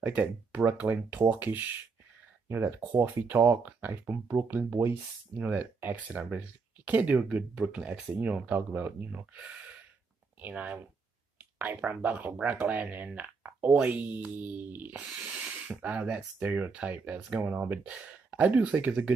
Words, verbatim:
like that Brooklyn talkish, you know, that coffee talk, like from Brooklyn voice, you know, that accent. I mean, you can't do a good Brooklyn accent. You know what I'm talking about. You know, you know, I'm I'm from Brooklyn, and oi, uh, that stereotype that's going on. But I do think it's a good